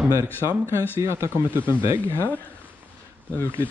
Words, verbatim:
Märksam kan jag se att det har kommit upp en vägg här. Det har gjort lite